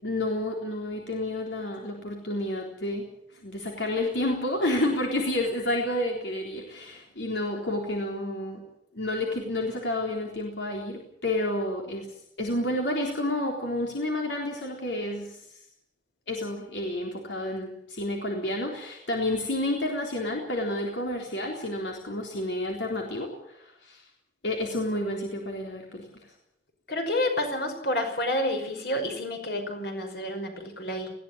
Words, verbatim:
No, no he tenido la, la oportunidad de, de sacarle el tiempo, porque sí, es, es algo de querer ir. Y no, como que no, no le, que- no le he sacado bien el tiempo a ir, pero es, es un buen lugar y es como, como un cine más grande, solo que es eso, eh, enfocado en cine colombiano. También cine internacional, pero no del comercial, sino más como cine alternativo. E- Es un muy buen sitio para ir a ver películas. Creo que pasamos por afuera del edificio y sí me quedé con ganas de ver una película ahí.